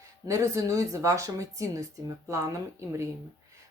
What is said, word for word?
не резонують з вашими цінностями, планами і мріями.